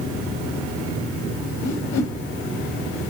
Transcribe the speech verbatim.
(no speech)